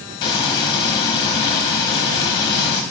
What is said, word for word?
(no speech)